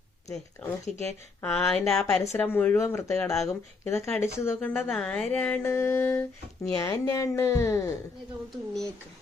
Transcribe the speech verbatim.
നോക്കിക്കേ, അതിൻ്റെ ആ പരിസരം മുഴുവൻ വൃത്തികേടാകും. ഇതൊക്കെ അടിച്ചു നോക്കേണ്ടത് ആരാണ്? ഞാനാണ്. തുന്നിയേക്ക്